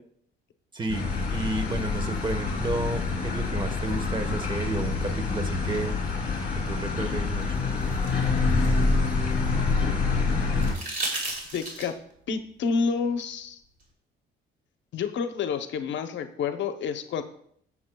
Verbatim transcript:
Sí, y bueno, no sé, por ejemplo, ¿qué es lo que más te gusta de esa serie o un capítulo así que, que tú recuerdes mucho? De capítulos, yo creo que de los que más recuerdo es cuando